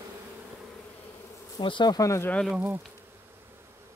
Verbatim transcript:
وسوف نجعله